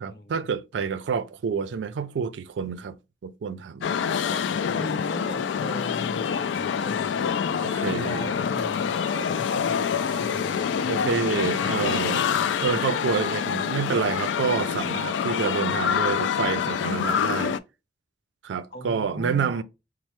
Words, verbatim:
ครับถ้าเกิดไปกับครอบครัวใช่ไหมครอบครัวกี่คนครับรบกวนถามโอเคเออเออครอบครัวไม่เป็นไรครับก็สามารถที่จะเดินทางด้วยรถไฟสายการบินได้ครับก็แนะน